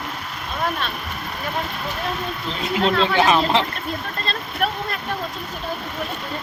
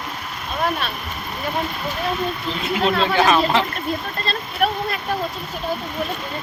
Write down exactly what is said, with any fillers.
ভেতরটা যেন কিরকম একটা হচ্ছিল সেটা হয়তো বলে